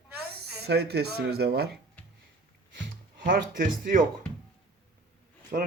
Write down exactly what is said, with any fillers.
sayı testimiz de var. Harf testi yok.